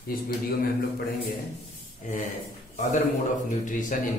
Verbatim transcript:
इस वीडियो में हम लोग पढ़ेंगे other mode of nutrition in